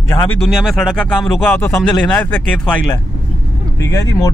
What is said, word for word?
जहाँ भी दुनिया में सड़क का काम रुका हो तो समझ लेना है, इस पे केस फाइल है। ठीक है जी।